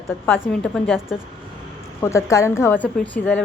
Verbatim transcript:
पाच मिनटं पण जास्तच होतात कारण गव्हाचं पीठ शिजायला